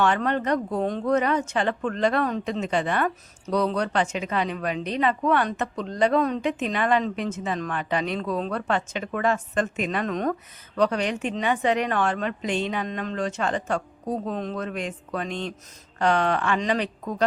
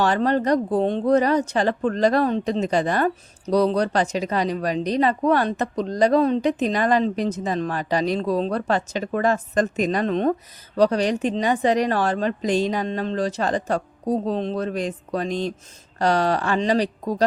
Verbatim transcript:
నార్మల్గా గోంగూర చాలా పుల్లగా ఉంటుంది కదా, గోంగూర పచ్చడి కానివ్వండి, నాకు అంత పుల్లగా ఉంటే తినాలనిపించింది అనమాట. నేను గోంగూర పచ్చడి కూడా అస్సలు తినను. ఒకవేళ తిన్నా సరే నార్మల్ ప్లెయిన్ అన్నంలో చాలా తక్కువ గోంగూర వేసుకొని అన్నం ఎక్కువగా